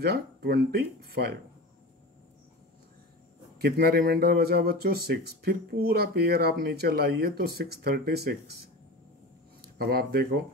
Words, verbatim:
जा twenty five, कितना reminder बचा बच्चों सिक्स। फिर पूरा पेयर आप नीचे लाइए तो सिक्स थर्टी सिक्स। अब आप देखो